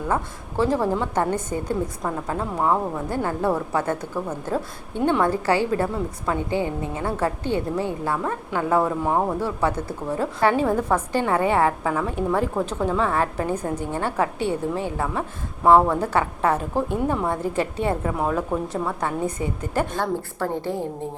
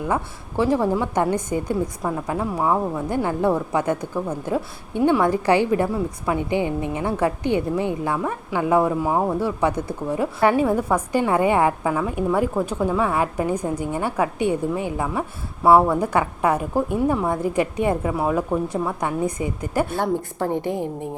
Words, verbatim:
கொஞ்சம் கொஞ்சமாக தண்ணி சேர்த்து மிக்ஸ் பண்ண பண்ண மாவு வந்து நல்ல ஒரு பதத்துக்கு வந்துடும். இந்த மாதிரி கைவிடாமல் மிக்ஸ் பண்ணிகிட்டே இருந்தீங்கன்னா கட்டி எதுவுமே இல்லாமல் நல்லா ஒரு மாவு வந்து ஒரு பதத்துக்கு வரும். தண்ணி வந்து ஃபஸ்ட்டே நிறைய ஆட் பண்ணாமல் இந்த மாதிரி கொஞ்சம் கொஞ்சமாக ஆட் பண்ணி செஞ்சிங்கன்னா கட்டி எதுவுமே இல்லாமல் மாவு வந்து கரெக்டாக இருக்கும். இந்த மாதிரி கட்டியாக இருக்கிற மாவில் கொஞ்சமாக தண்ணி சேர்த்துட்டு நல்லா மிக்ஸ் பண்ணிகிட்டே இருந்தீங்க